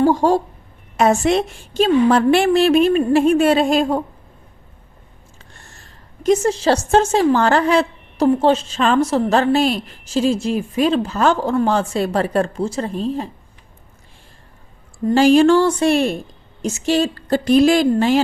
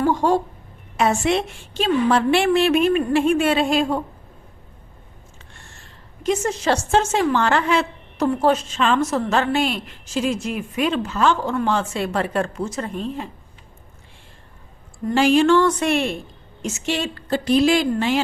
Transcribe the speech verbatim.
हो ऐसे कि मरने में भी नहीं दे रहे हो। किस शस्त्र से मारा है तुमको श्याम सुंदर ने? श्री जी फिर भाव उन्माद से भरकर पूछ रही हैं। नयनों से, इसके कटीले नयन